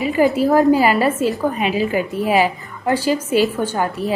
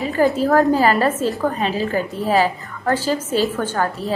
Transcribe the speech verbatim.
Handle करती है और मिरांडा सेल को हैंडल करती है और शिप सेफ हो जाती है।